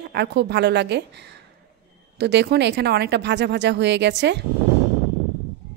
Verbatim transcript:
আর খুব ভালো লাগে। তো দেখুন এখানে অনেকটা ভাজা ভাজা হয়ে গেছে।